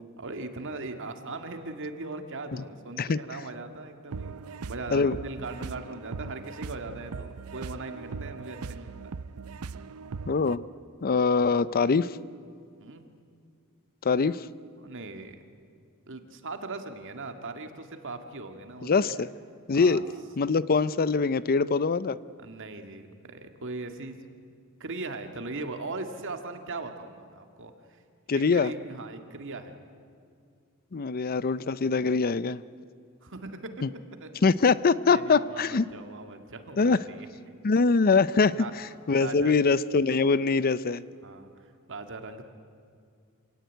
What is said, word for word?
और इतना आसान है दे दिया और क्या सुनने में आराम आ जाता है एकदम मजा आता है दिल काटने काटने हो जाता है हर किसी को हो जाता है तो कोई मना ही नहीं करता है मुझे अच्छा नहीं लगता ओ तारीफ तारीफ नहीं साथ रस नहीं है ना तारीफ तो सिर्फ आपकी होगी ना रस जी मतलब कौन सा लिविंग है पेड़ पौधों वाला नहीं जी कोई ऐसी क्रिया है चलो ये और इससे आसान क्या बताऊं आपको क्रिया हाँ एक क्रिया है अरे यार उल्टा सीधा क्रिया है क्या वैसे भी रस तो नहीं है वो नहीं रस है राजा रंग